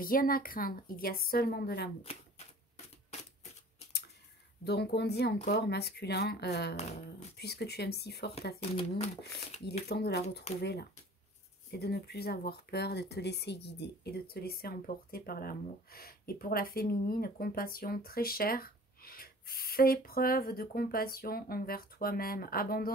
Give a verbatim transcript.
Rien à craindre, il y a seulement de l'amour. Donc on dit encore masculin, euh, puisque tu aimes si fort ta féminine, il est temps de la retrouver là. Et de ne plus avoir peur, de te laisser guider et de te laisser emporter par l'amour. Et pour la féminine, compassion très chère. Fais preuve de compassion envers toi-même. Abandonne